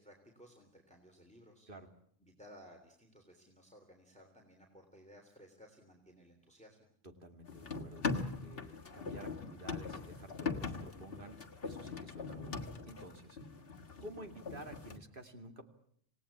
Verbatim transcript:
prácticos o intercambios de libros. Claro. Invitar a distintos vecinos a organizar también aporta ideas frescas y mantiene el entusiasmo. Totalmente de acuerdo. Cambiar actividades y dejar que otros propongan, eso sí que suena mucho. Entonces, ¿cómo invitar a quienes casi nunca